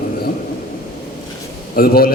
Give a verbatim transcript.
അതുപോലെ